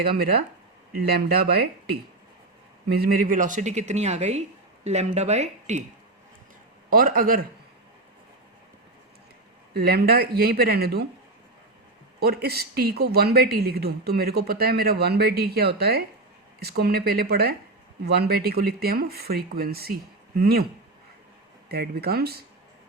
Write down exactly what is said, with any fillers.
आएगा मेरा lambda by T, means मेरी वेलोसिटी कितनी आ गई, लैम्डा बाय टी। और अगर लैम्डा यहीं पे रहने दूं और इस टी को वन बाई टी लिख दूं, तो मेरे को पता है मेरा वन बाई टी क्या होता है, इसको हमने पहले पढ़ा है, वन बाई टी को लिखते हैं हम फ्रीक्वेंसी न्यू, दैट बिकम्स